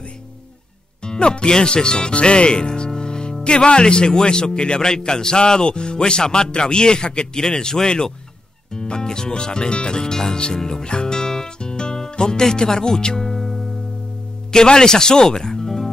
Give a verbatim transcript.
No pienses sonceras. ¿Qué vale ese hueso que le habrá alcanzado o esa matra vieja que tiré en el suelo pa' que su osamenta descanse en lo blanco? Conteste, barbucho. ¿Qué vale esa sobra?